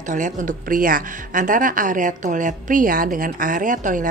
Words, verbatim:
toilet untuk pria. Antara area toilet pria dengan area toilet